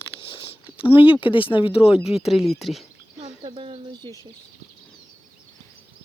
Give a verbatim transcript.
Ну, їв десь на відро дві-три літри. Мам, тебе на нозі щось.